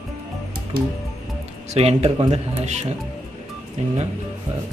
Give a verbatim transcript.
Two. So என்டருக்கு வந்து hash என்ன